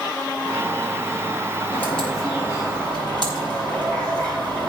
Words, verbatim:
(no speech)